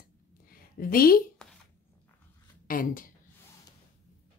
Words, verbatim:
The end.